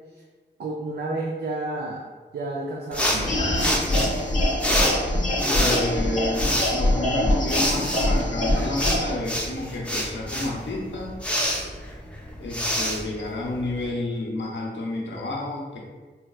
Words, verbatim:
Una vez ya, ya alcanzaron a, pues no, no tiene más para alcanzar la meta, es como que esforzarse más lista, este, llegar a un nivel más alto en mi trabajo, que